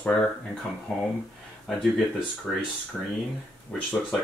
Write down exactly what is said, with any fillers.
and come home, I do get this gray screen, which looks like